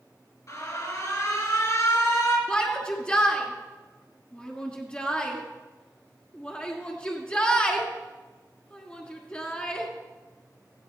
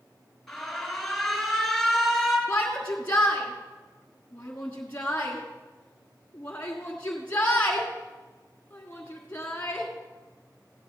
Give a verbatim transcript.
Why won't you die? Why won't you die? Why won't you die? Why won't you die?